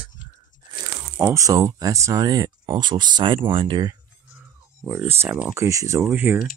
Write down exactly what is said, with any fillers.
Also, that's not it. Also, Sidewinder. Where is Sidewinder? Okay, she's over here.